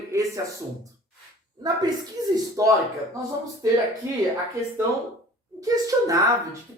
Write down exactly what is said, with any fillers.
esse assunto? Na pesquisa histórica, nós vamos ter aqui a questão inquestionável de que